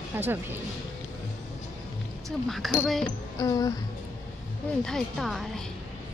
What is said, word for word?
还是很便宜。这个马克杯，呃，有点太大哎、欸。